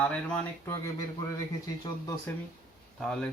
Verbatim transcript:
আর এর মান একটু আগে বের করে রেখেছি চোদ্দ সেমি, তাহলে